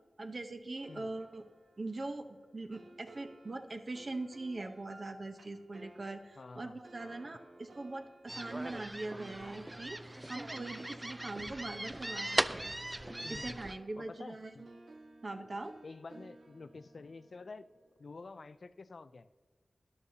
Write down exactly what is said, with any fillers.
अब जैसे कि अ, हुँ। जो एफि बहुत एफिशिएंसी है बहुत ज़्यादा इस चीज़ को लेकर और हाँ। बहुत ज़्यादा ना इसको बहुत आसान बना दिया गया है कि हम कोई भी किसी भी काम को बार-बार करवा सकते हैं। इससे टाइम भी और बच पता रहा है। है हाँ, बताओ? एक बात मैं नोटिस करी है, इससे पता है लोगों का माइंडसेट कैसा हो गया है?